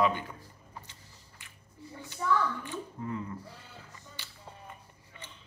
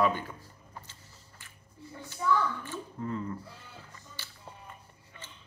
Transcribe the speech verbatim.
Wasabi. Wasabi? Mm.